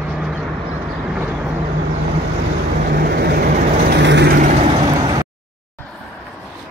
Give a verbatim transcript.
(no speech)